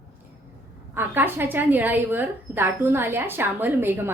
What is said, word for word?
आकाशाच्या निळाईवर दाटून आल्या श्यामल मेघमा